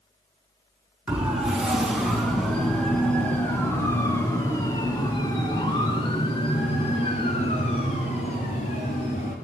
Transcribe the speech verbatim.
(no speech)